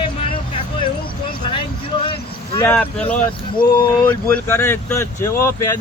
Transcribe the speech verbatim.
પેલો બોલ બોલ કરે તો જેવો